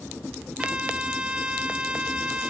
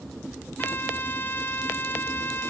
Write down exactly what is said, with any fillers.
(no speech)